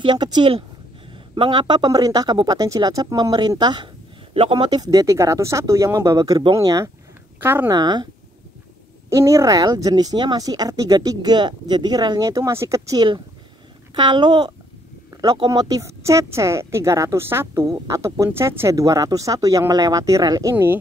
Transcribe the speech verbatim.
yang kecil. Mengapa pemerintah Kabupaten Cilacap memerintah lokomotif D tiga ratus satu yang membawa gerbongnya? Karena ini rel jenisnya masih R tiga puluh tiga, jadi relnya itu masih kecil. Kalau lokomotif C C tiga ratus satu ataupun C C dua ratus satu yang melewati rel ini